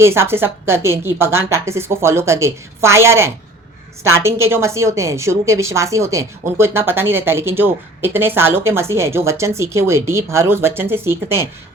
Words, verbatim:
के हिसाब से सब करके, इनकी पगान प्रैक्टिसेस को फॉलो करके। फायर हैं, स्टार्टिंग के जो मसीह होते हैं, शुरू के विश्वासी होते हैं, उनको इतना पता नहीं रहता है, लेकिन जो इतने सालों के मसीह है, जो वचन सीखे हुए, डीप हर रोज वचन से सीखते हैं,